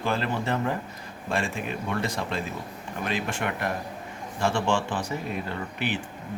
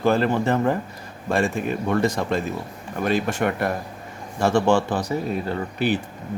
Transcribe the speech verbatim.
কয়েলের মধ্যে আমরা বাইরে থেকে ভোল্টেজ সাপ্লাই দিব। আবার এই পাশেও একটা ধাতব পদার্থ আছে, এইটা হলো টিথ।